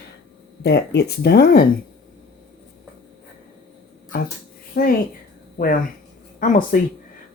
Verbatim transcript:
that it's done. I think, well, I'm going to see